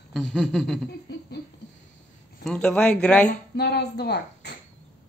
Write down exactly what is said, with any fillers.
Ну давай играй. На раз-два.